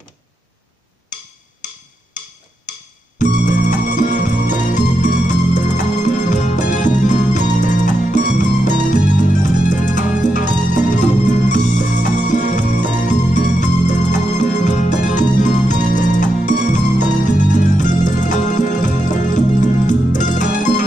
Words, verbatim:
(no speech)